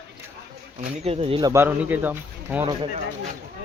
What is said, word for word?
નીકળી તો જિલ્લા બારો નીકળી તો આમ અમારો